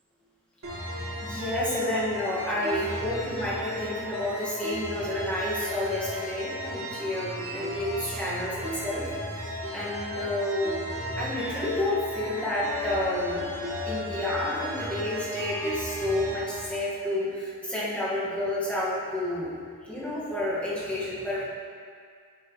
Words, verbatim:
Yes, and then uh, I hope you might be thinking about the same news that I saw yesterday on G M news channels itself. And uh, I literally don't feel that um, India in today's date is so much safe to send our girls out to, you know, for education. But